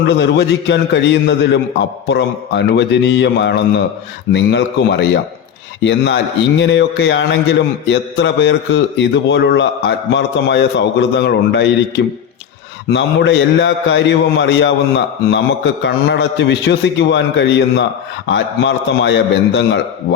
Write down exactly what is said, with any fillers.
കൊണ്ട് നിർവചിക്കാൻ കഴിയുന്നതിലും അപ്പുറം അനുവചനീയമാണെന്ന് നിങ്ങൾക്കുമറിയാം. എന്നാൽ ഇങ്ങനെയൊക്കെയാണെങ്കിലും എത്ര പേർക്ക് ഇതുപോലുള്ള ആത്മാർത്ഥമായ സൗഹൃദങ്ങൾ ഉണ്ടായിരിക്കും? നമ്മുടെ എല്ലാ കാര്യവും അറിയാവുന്ന, നമുക്ക് കണ്ണടച്ച് വിശ്വസിക്കുവാൻ കഴിയുന്ന ആത്മാർത്ഥമായ ബന്ധങ്ങൾ